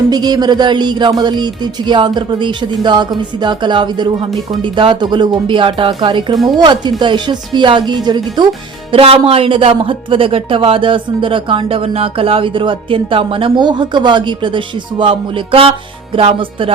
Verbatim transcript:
ಅಂಬಿಗೆ ಮರದಹಳ್ಳಿ ಗ್ರಾಮದಲ್ಲಿ ಇತ್ತೀಚೆಗೆ ಆಂಧ್ರಪ್ರದೇಶದಿಂದ ಆಗಮಿಸಿದ ಕಲಾವಿದರು ಹಮ್ಮಿಕೊಂಡಿದ್ದ ತೊಗಲು ಬೊಂಬೆಯಾಟ ಕಾರ್ಯಕ್ರಮವು ಅತ್ಯಂತ ಯಶಸ್ವಿಯಾಗಿ ಜರುಗಿತು. ರಾಮಾಯಣದ ಮಹತ್ವದ ಘಟ್ಟವಾದ ಸುಂದರ ಕಾಂಡವನ್ನ ಕಲಾವಿದರು ಅತ್ಯಂತ ಮನಮೋಹಕವಾಗಿ ಪ್ರದರ್ಶಿಸುವ ಮೂಲಕ ಗ್ರಾಮಸ್ಥರ